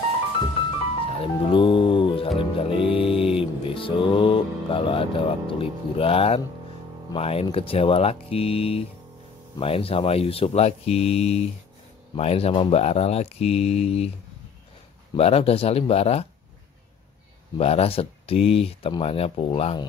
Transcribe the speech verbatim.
Salim dulu, salim-salim. Besok kalau ada waktu liburan main ke Jawa lagi, main sama Yusuf lagi, main sama Mbak Ara lagi. Mbak Ara udah salim Mbak Ara? Mbak Ara sedih temannya pulang.